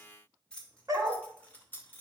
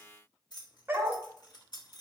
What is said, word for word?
(no speech)